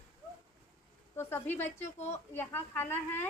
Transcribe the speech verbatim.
तो सभी बच्चों को यहाँ खाना है